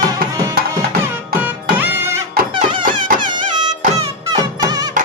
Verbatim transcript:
(no speech)